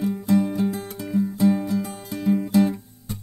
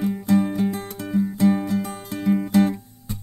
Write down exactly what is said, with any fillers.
(no speech)